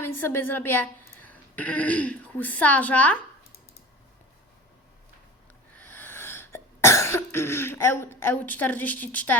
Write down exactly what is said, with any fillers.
Więc sobie zrobię husarza. E U czterdzieści cztery.